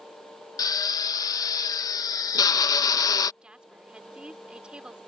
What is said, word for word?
Jasper had seized a tablespoon.